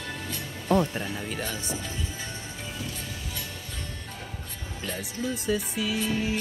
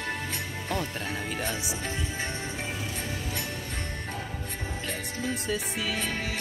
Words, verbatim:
Otra Navidad sin ti. Las luces sí